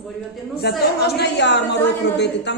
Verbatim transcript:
Ну, зато все, можна ярмарок робити. Там